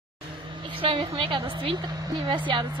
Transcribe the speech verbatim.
Ich freue mich mega, dass die Winteruniversiade